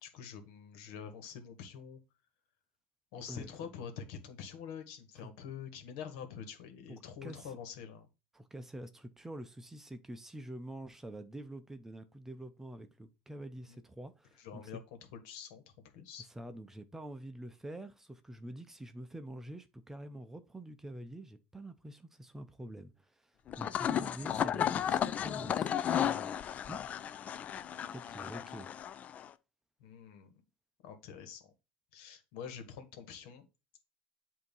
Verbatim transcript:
Du coup, je, je vais avancer mon pion en C trois pour attaquer ton pion là, qui me fait un peu, qui m'énerve un peu, tu vois. Il est pour trop, casser, trop avancé là. Pour casser la structure, le souci c'est que si je mange, ça va développer, donner un coup de développement avec le cavalier C trois. J'aurai un meilleur contrôle du centre en plus. Ça, donc j'ai pas envie de le faire, sauf que je me dis que si je me fais manger, je peux carrément reprendre du cavalier. J'ai pas l'impression que ça soit un problème. Donc, okay, okay. Hmm, intéressant. Moi, je vais prendre ton pion